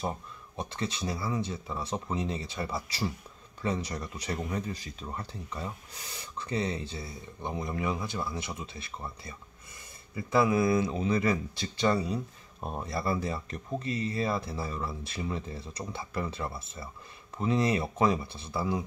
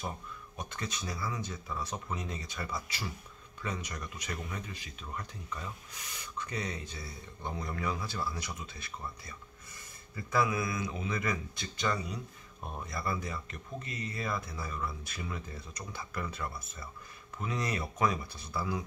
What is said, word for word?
어떻게 진행하는지에 따라서 본인에게 잘 맞춤 플랜을 저희가 또 제공해 드릴 수 있도록 할 테니까요. 크게 이제 너무 염려하지 않으셔도 되실 것 같아요. 일단은 오늘은 직장인 어, 야간대학교 포기해야 되나요? 라는 질문에 대해서 조금 답변을 드려봤어요. 본인의 여건에 맞춰서 나는